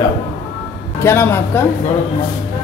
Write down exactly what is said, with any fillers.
क्या नाम है आपका?